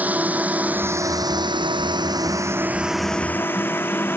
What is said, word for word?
(no speech)